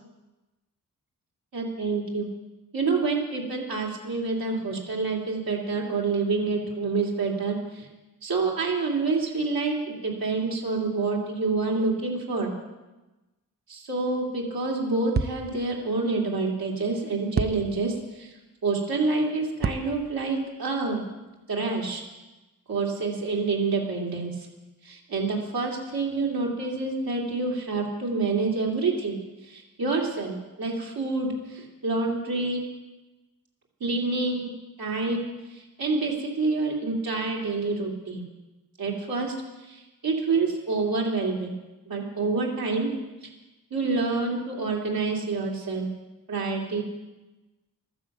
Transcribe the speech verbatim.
Yeah, thank you. You know, when people ask me whether hostel life is better or living at home is better, so I always feel like depends on what you are looking for. So, because both have their own advantages and challenges, hostel life is kind of like a crash courses in independence. And the first thing you notice is that you have to manage everything yourself, like food, laundry, cleaning, time, and basically your entire daily routine. At first, it feels overwhelming, but over time, you learn to organize yourself, priority,